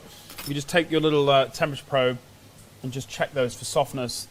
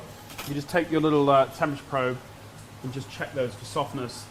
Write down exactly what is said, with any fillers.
You just take your little uh, temperature probe and just check those for softness.